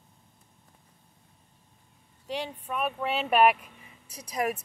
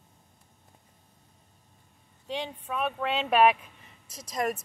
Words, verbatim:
Then Frog ran back to Toad's